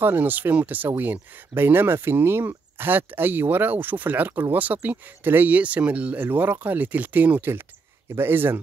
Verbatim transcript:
الورقة لنصفين متساويين، بينما في النيم هات أي ورقة وشوف العرق الوسطي تلاقي يقسم الورقة لتلتين وتلت. يبقى إذن